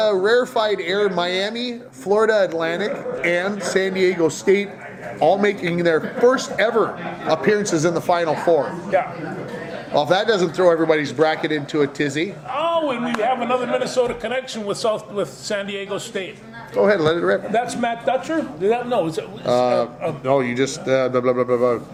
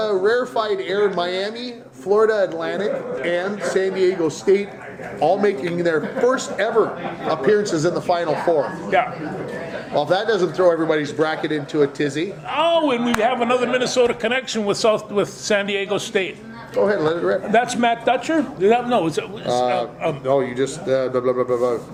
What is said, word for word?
Uh, Rarefied Air Miami, Florida Atlantic, and San Diego State all making their first ever appearances in the Final Four. Yeah. Well, if that doesn't throw everybody's bracket into a tizzy. Oh, and we have another Minnesota connection with South with San Diego State. Go ahead, let it rip. That's Matt Dutcher? Did that, no, is it, uh, uh, no, you just uh, blah, blah, blah, blah, blah.